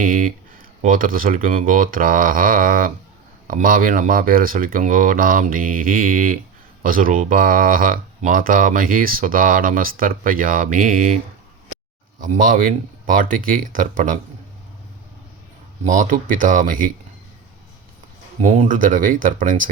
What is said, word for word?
கோத்திரத்தை சொல்லிக்கோங்க கோத்ராஹா. அம்மாவின் அம்மா பேரை சொல்லிக்கோங்க நாம் நீஹி. வசுரூபாஹ மாதாமஹி சுதா நமஸ்தர்ப்பயாமி. அம்மாவின் பாட்டிக்கு தர்ப்பணம். மாது பிதாமகி மூன்று தடவை தர்ப்பணம்